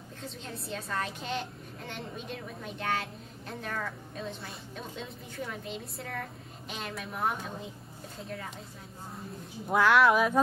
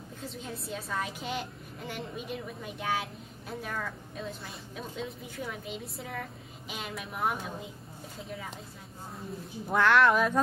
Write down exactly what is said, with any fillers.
because we had a C S I kit, and then we did it with my dad, and there it was my it was between my babysitter and my mom, and we figured it out with my mom. Wow, that sounds